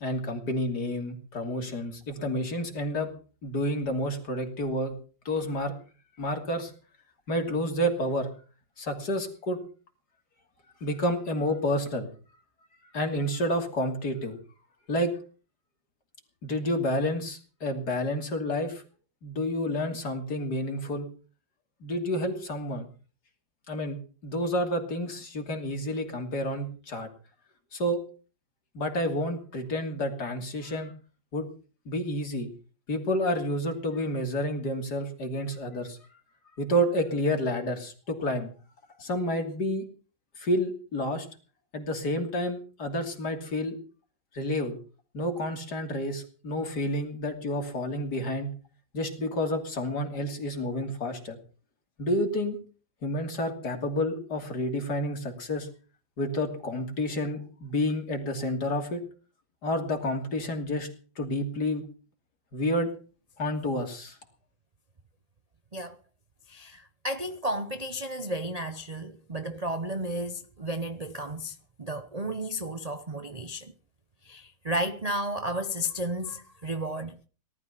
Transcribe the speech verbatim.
and company name, promotions. If the machines end up doing the most productive work, those mark- markers might lose their power. Success could become a more personal and instead of competitive. Like, did you balance a balanced life? Do you learn something meaningful? Did you help someone? I mean, those are the things you can easily compare on chart. So, but I won't pretend the transition would be easy. People are used to be measuring themselves against others without a clear ladders to climb. Some might be feel lost at the same time others might feel relieved. No constant race, no feeling that you are falling behind just because of someone else is moving faster. Do you think humans are capable of redefining success without competition being at the center of it, or the competition just too deeply weird onto us? Yeah. I think competition is very natural, but the problem is when it becomes the only source of motivation. Right now, our systems reward